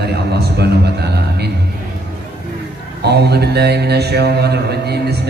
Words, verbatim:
dari Allah Subhanahu wa taala. Amin. A'udzu billahi minasyaitonir rajim.